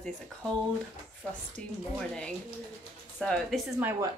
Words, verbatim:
It's a cold, frosty morning. So this is my work